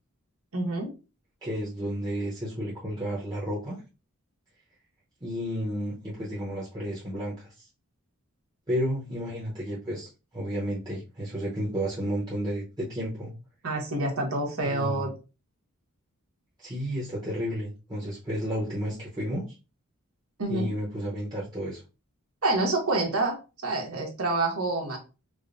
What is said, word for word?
Ujú. que es donde se suele colgar la ropa y, y pues digamos las paredes son blancas. Pero imagínate que pues obviamente eso se pintó hace un montón de, de tiempo Ah, sí, ya está todo feo. y sí, está terrible. Entonces pues la última vez que fuimos y Ujú. me puse a pintar todo eso. Bueno, eso cuenta, ¿sabes? Es trabajo más.